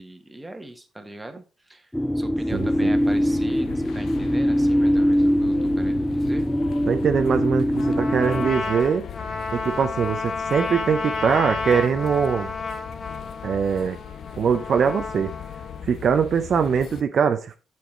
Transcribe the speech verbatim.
E, e é isso, tá ligado? Sua opinião também é parecida, você tá entendendo assim mais ou menos o que eu tô querendo dizer? Tô entendendo mais ou menos o que você tá querendo dizer. E tipo assim, você sempre tem que estar querendo, é, como eu falei a você, ficar no pensamento de, cara, se